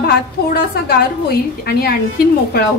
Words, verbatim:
भात थोडासा गार होईल आणि आणखीन मोकळा